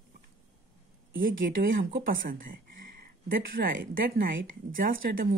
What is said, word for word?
ये गेटवे हमको पसंद है। That right, that night, just at the